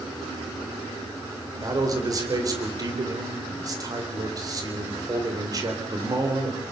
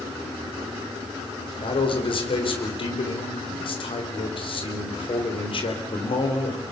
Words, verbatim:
Battles of his face were deepening, his tight lips seemed holding in check the moan